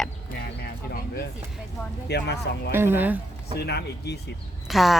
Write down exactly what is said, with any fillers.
แมวแมวพี่น้องเด้อเตรียมมาสองร้อยก็ได้ซื้อน้ำอีกยี่สิบค่ะ